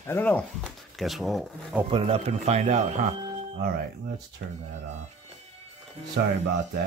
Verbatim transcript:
I don't know. Guess we'll open it up and find out, huh? All right, let's turn that off. Sorry about that.